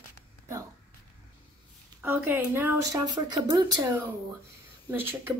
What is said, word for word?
Go. Okay, now it's time for Kabuto. Mister Kabuto.